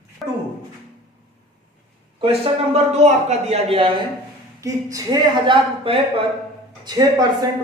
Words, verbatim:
to question number दो आपका दिया गया है कि छह हजार रुपए पर छह परसेंट